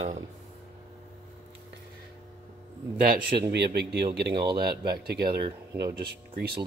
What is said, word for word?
Um, that shouldn't be a big deal, getting all that back together. You know, just grease a